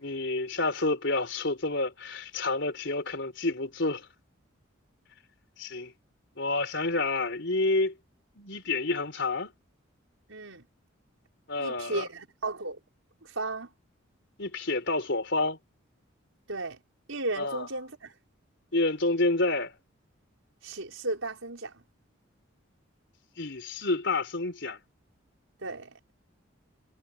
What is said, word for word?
你下次不要出这么长的题，我可能记不住。行，我想想啊，一一点一横长。嗯。呃、一撇到左方。一撇到左方。对，一人中间站。呃、一人中间站。喜事大声讲。喜事大声讲。对。